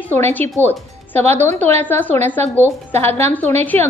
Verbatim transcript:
सोन्याची पोत, सव्वा दोन तोळ्याचा सोन्याचा गोफ, सहा ग्राम सोन्याची